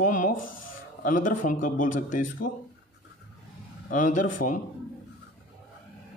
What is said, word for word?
form of another form कब बोल सकते हैं इसको, अनदर फॉर्म